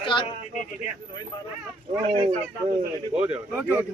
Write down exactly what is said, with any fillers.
हो हो